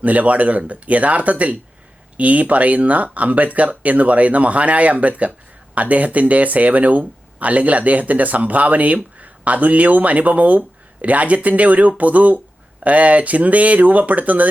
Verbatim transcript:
നിലപാടുകളുണ്ട്. യഥാർത്ഥത്തിൽ ഈ പറയുന്ന അംബേദ്കർ എന്ന് പറയുന്ന മഹാനായ അംബേദ്കർ അദ്ദേഹത്തിൻ്റെ സേവനവും അല്ലെങ്കിൽ അദ്ദേഹത്തിൻ്റെ സംഭാവനയും അതുല്യവും അനുപമവും രാജ്യത്തിൻ്റെ ഒരു പൊതു ചിന്തയെ രൂപപ്പെടുത്തുന്നതിന്